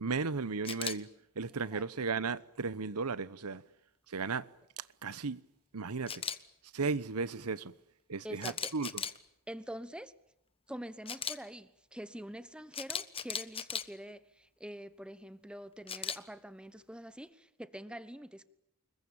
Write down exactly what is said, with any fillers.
menos del millón y medio. El extranjero se gana tres mil dólares, o sea, se gana casi, imagínate, seis veces eso. Es, es Exacto. absurdo. Entonces, comencemos por ahí, que si un extranjero quiere, listo, quiere, eh, por ejemplo, tener apartamentos, cosas así, que tenga límites,